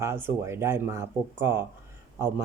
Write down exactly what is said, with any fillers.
พระสวยได้มาปุ๊บก็เอามา